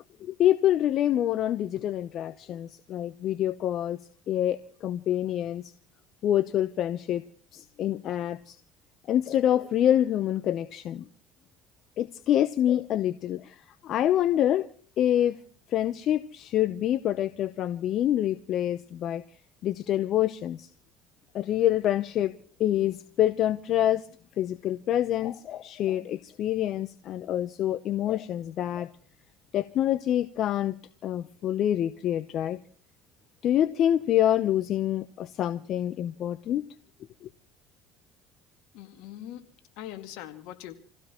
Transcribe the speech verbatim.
People rely more on digital interactions like video calls, A I companions, virtual friendships in apps instead of real human connection. It scares me a little. I wonder if friendship should be protected from being replaced by digital versions. A real friendship is built on trust, physical presence, shared experience, and also emotions that technology can't uh, fully recreate, right? Do you think we are losing uh, something important? Mm, I understand what you